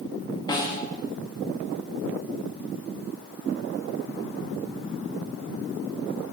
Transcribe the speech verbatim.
(no speech)